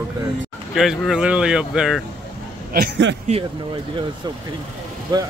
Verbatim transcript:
Okay. Guys, we were literally up there. He had no idea it was so pink. But